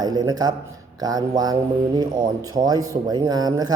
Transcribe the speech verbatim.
เลยนะครับการวางมือนี่อ่อนช้อยสวยงามนะครับ